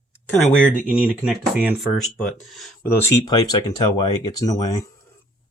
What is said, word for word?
Kind of weird that you need to connect the fan first, but with those heat pipes, I can tell why it gets in the way.